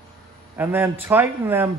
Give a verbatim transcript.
and then tighten them